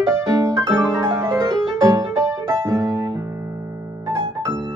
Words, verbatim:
(no speech)